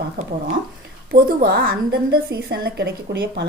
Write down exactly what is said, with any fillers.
பார்க்க போகிறோம். பொதுவாக அந்தந்த சீசனில் கிடைக்கக்கூடிய பழ